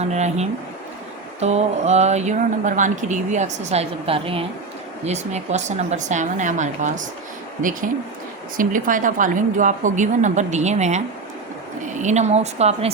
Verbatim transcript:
रहीम। तो unit number one की review exercise हम कर रहे हैं, जिसमें क्वेश्चन नंबर सेवन है हमारे पास। देखें, सिंप्लीफाई द फॉलोइंग, जो आपको गिवन नंबर दिए हुए हैं इन अमाउंट्स को आपने